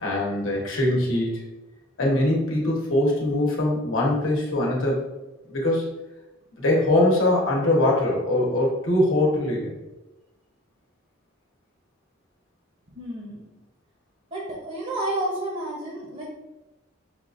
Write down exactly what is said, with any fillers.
and the extreme heat, and many people forced to move from one place to another because their homes are underwater or, or too hot to live in. Hmm. But you know, I also imagine like